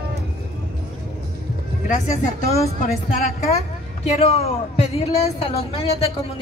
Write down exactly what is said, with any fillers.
Gracias a todos por estar acá. Quiero pedirles a los medios de comunicación